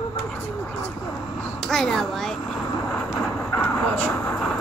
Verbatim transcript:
I know, right?